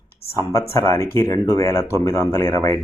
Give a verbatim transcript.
సంవత్సరానికి రెండు వేల తొమ్మిది వందల ఇరవై